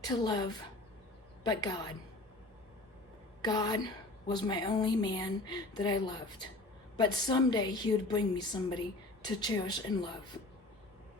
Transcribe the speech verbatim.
to love but God. God was my only man that I loved, but someday he would bring me somebody to cherish and love.